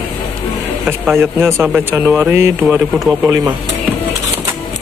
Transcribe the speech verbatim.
expirednya sampai Januari dua ribu dua puluh lima.